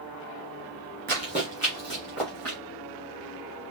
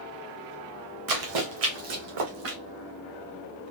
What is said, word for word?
(no speech)